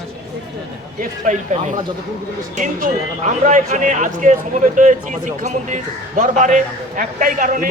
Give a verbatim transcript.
কিন্তু আমরা এখানে আজকে সমবেত হয়েছি শিক্ষামন্ত্রীর দরবারে একটাই কারণে,